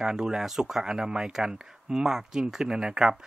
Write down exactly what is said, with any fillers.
การดูแลสุขอนามัยกันมากยิ่งขึ้นนะครับ